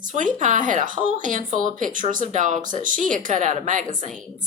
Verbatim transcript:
Sweetie Pie had a whole handful of pictures of dogs that she had cut out of magazines.